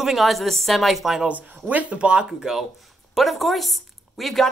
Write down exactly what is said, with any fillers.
Moving on to the semifinals with the Bakugo. But of course, we've got